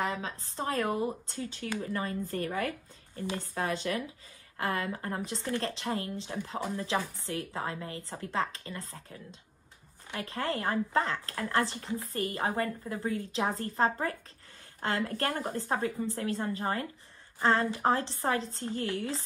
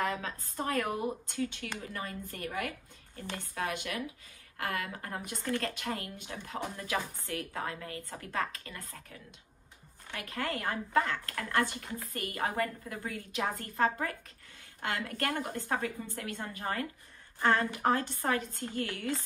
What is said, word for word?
Um, style two two nine zero in this version. Um, and I'm just going to get changed and put on the jumpsuit that I made. So I'll be back in a second. Okay, I'm back. And as you can see, I went for the really jazzy fabric. Um, again, I got this fabric from Semi Sunshine. And I decided to use